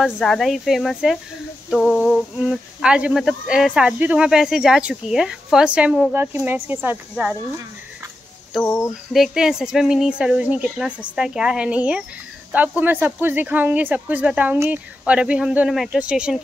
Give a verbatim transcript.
बहुत ज़्यादा ही फेमस है। तो आज मतलब साध्वी तो वहाँ पे ऐसे जा चुकी है, फर्स्ट टाइम होगा कि मैं इसके साथ जा रही हूँ। तो देखते हैं सच में मिनी सरोजनी कितना सस्ता क्या है नहीं है। तो आपको मैं सब कुछ दिखाऊंगी, सब कुछ बताऊंगी। और अभी हम दोनों मेट्रो स्टेशन